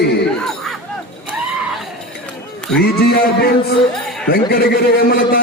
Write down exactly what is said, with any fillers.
VGR bulls Venkatagiri వెమ్మలత